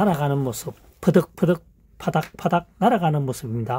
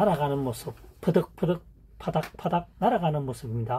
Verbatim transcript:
날아가는 모습, 퍼덕퍼덕 파닥파닥 날아가는 모습입니다.